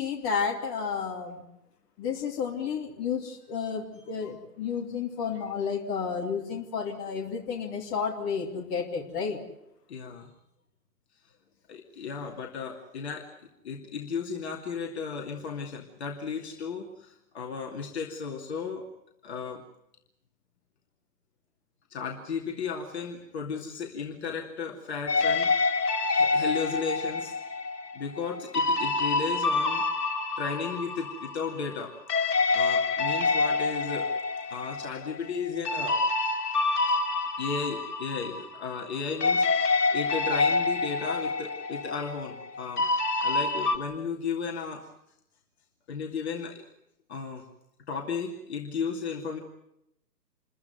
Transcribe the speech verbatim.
see that uh, this is only used uh, uh, using for no, like uh, using for you know everything in a short way to get it right. Yeah, yeah, but uh, ina- it, it gives inaccurate uh, information that leads to our mistakes. So, so uh, ChatGPT often produces incorrect uh, facts and hallucinations because it, it relies on training with without data. Uh, means what is uh, ChatGPT is an uh, A I. A I, uh, A I means it train the data with with our own. Um, like when you give an uh, when you give an um, topic, it gives inform